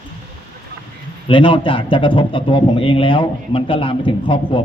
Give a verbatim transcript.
และนอกจากจะกระทบต่อตัวผมเองแล้วมันก็ลามไปถึงครอบครัว